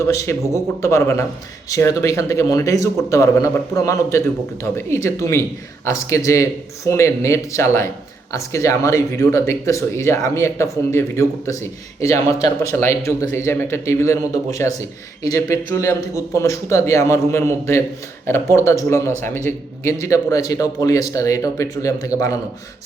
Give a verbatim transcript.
তবে সে ভোগও করতে পারবে না, সে হয়তো এখান থেকে মনিটাইজও করতে পারবে না, বাট পুরো মানব জাতি উপকৃত হবে। এই যে তুমি আজকে যে ফোনে নেট চালায়, আজকে যে আমার এই ভিডিওটা দেখতেছো, এই যে আমি একটা ফোন দিয়ে ভিডিও করতেছি, এই যে আমার চারপাশে লাইট জ্বলতেছে, এই যে আমি একটা টেবিলের মধ্যে বসে আছি, এই যে পেট্রোলিয়াম থেকে উৎপন্ন সুতা দিয়ে আমার রুমের মধ্যে একটা পর্দা ঝুলানো আছে, আমি যে গেঞ্জিটা পরে আছি এটাও পলিয়েস্টারে, এটাও পেট্রোলিয়াম থেকে বানানো।